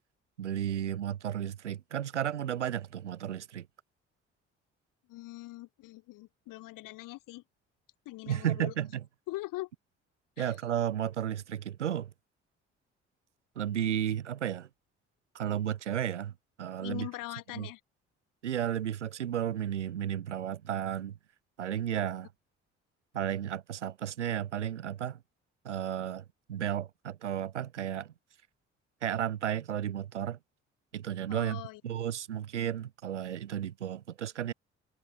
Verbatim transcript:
Beli motor listrik. Kan sekarang udah banyak tuh motor listrik. Hmm, mhm. Belum ada dananya sih. Lagi nabung dulu. Ya, kalau motor listrik itu lebih apa ya? Kalau buat cewek ya, eh, lebih Minim perawatan fleksibel. ya? Iya, lebih fleksibel, minim minim perawatan. Paling ya, paling apes-apesnya ya paling apa? eh belt atau apa kayak kayak rantai kalau di motor itunya doang yang Oh, iya. putus mungkin kalau itu diputus kan ya